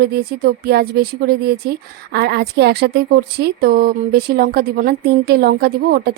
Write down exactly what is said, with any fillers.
দিয়েছি, তো পেঁয়াজ বেশি করে দিয়েছি। আর আজকে একসাথেই করছি, তো বেশি লঙ্কা দিব না, তিনটে লঙ্কা দিব, ওটা